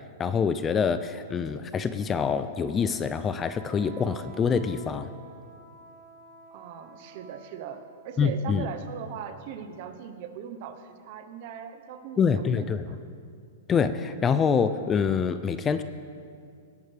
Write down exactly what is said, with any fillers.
然后我觉得嗯还是比较有意思，然后还是可以逛很多的地方。啊，是的，是的，而且相对来嗯嗯，说的话，距离比较近，也不用倒时差，应该交通也比对对对较便利吧？对，然后嗯每天